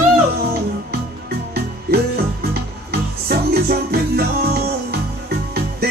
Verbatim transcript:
Yeah, some get jumping now.